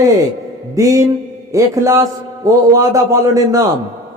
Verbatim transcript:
দিন, এখলাস ও ওয়াদা পালনের নাম।